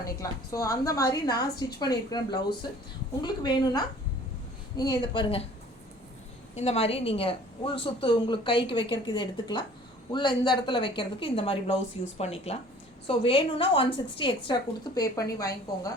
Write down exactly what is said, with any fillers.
பண்ணிக்கலாம். ஸோ அந்த மாதிரி நான் ஸ்டிச் பண்ணியிருக்கிறேன் ப்ளவுஸு. உங்களுக்கு வேணும்னா நீங்கள் இதை பாருங்கள், இந்த மாதிரி நீங்கள் உள் சுற்று உங்களுக்கு கைக்கு வைக்கிறதுக்கு இதை எடுத்துக்கலாம். உள்ளே இந்த இடத்துல வைக்கிறதுக்கு இந்த மாதிரி ப்ளவுஸ் யூஸ் பண்ணிக்கலாம். ஸோ வேணும்னா ஒன் சிக்ஸ்டி எக்ஸ்ட்ரா கொடுத்து பே பண்ணி வாங்கிக்கோங்க.